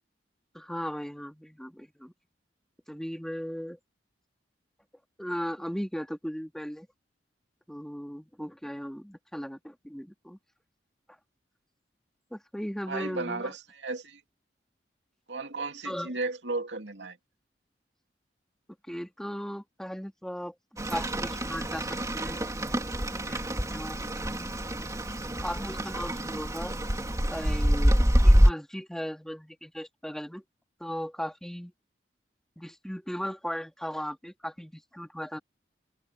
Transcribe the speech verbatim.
हाँ भाई, हाँ भाई, हाँ भाई, हाँ भाई। तभी मैं अ, अभी गया था कुछ दिन पहले, तो वो क्या है, अच्छा लगा काफी मेरे को। बस वही सब। भाई बनारस में ऐसी कौन कौन सी हाँ, चीजें एक्सप्लोर करने लायक ओके, तो पहले तो आप काशी विश्वनाथ जा सकते हैं। और आपने उसका नाम सुना होगा, अरे एक मस्जिद है उस मंदिर के जस्ट बगल में, तो काफी डिस्प्यूटेबल पॉइंट था वहाँ पे, काफी डिस्प्यूट हुआ था।